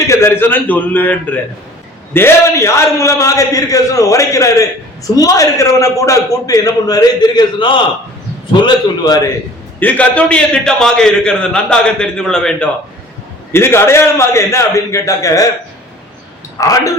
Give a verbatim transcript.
தீர்க்க தரிசனம் சொல்லுன்ற தேவன் யார் மூலமாக தீர்க்க தரிசனம் உரைக்கிறாரு? சும்மா இருக்கிறவனை கூட கூப்பிட்டு என்ன பண்ணுவாரு? தீர்க்க தரிசனம் சொல்ல சொல்லுவாரு. இது கர்த்தருடைய திட்டமாக இருக்கிறது, நன்றாக தெரிந்து கொள்ள வேண்டும். இதுக்கு அடையாளமாக என்ன அப்படின்னு கேட்டாக்க, ஆண்டு